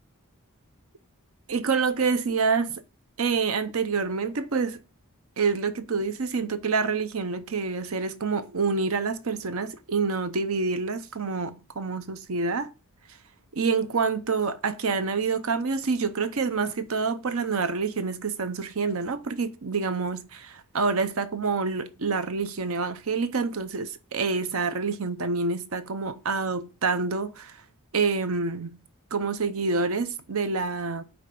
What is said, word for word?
Y con lo que decías eh, anteriormente, pues es lo que tú dices, siento que la religión lo que debe hacer es como unir a las personas y no dividirlas como, como sociedad. Y en cuanto a que han habido cambios, sí, yo creo que es más que todo por las nuevas religiones que están surgiendo, ¿no? Porque, digamos, ahora está como l- la religión evangélica, entonces esa religión también está como adoptando em, como seguidores de la